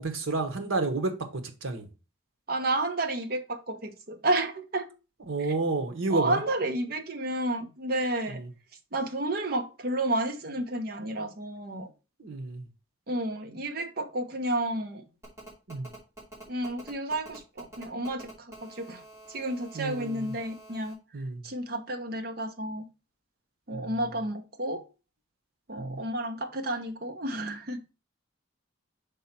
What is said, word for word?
백수랑 한 달에 오백 받고 직장인. 아, 나 한 달에 이백 받고 백수. 어, 이유가 어, 한 뭐야? 달에 이백이면, 근데 음, 나 돈을 막 별로 많이 쓰는 편이 아니라서, 음, 어, 이백 받고 그냥, 음, 음, 그냥 살고 싶어. 그냥 엄마 집 가가지고. 지금 자취하고 음, 있는데, 그냥 음, 짐 다 빼고 내려가서, 어, 엄마 밥 음, 먹고, 어, 음. 엄마랑 카페 다니고.